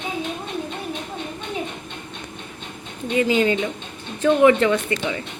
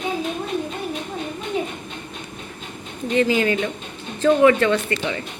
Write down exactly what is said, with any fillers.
দিয়ে নিয়ে নিল, জবরদস্তি করে।